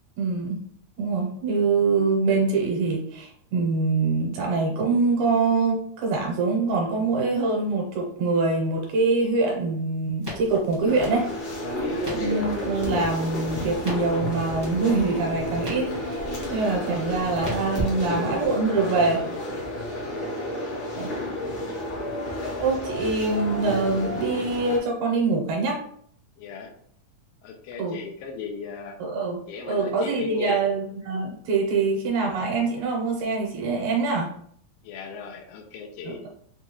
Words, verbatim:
Ừm, đúng rồi. Như bên chị thì, ừm, dạo này cũng có có giảm xuống còn có mỗi hơn một chục người một cái huyện, chi cục một cái huyện ấy. Ừm, làm việc nhiều mà người thì càng ngày càng ít, nên là thành ra là ai làm ai cũng không được về. Đấy. Thôi chị giờ đi cho con đi ngủ cái nhá. Ok Ừ. chị, có gì à, Ừ, ừ, chị em mình ừ, nói có chuyện gì tiếp thì, nha. ờ, ờ, thì thì khi nào mà em chị nó mà mua xe thì chị liên hệ em nhá. Dạ rồi, ok Ừ. chị.